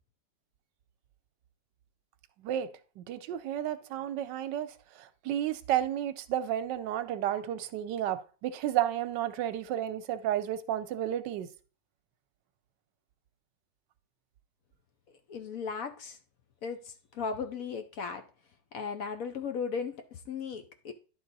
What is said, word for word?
Wait, did you hear that sound behind us? Please tell me it's the wind and not adulthood sneaking up because I am not ready for any surprise responsibilities. Relax, it's probably a cat, and adulthood wouldn't sneak.